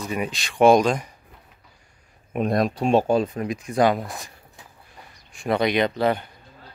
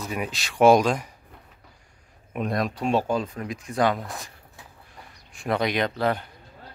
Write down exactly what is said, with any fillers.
Ozgina ish qoldi. Uni ham tumba qolifini bitkazamiz. Shunaqa gaplar.